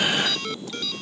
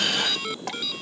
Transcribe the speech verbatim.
(no speech)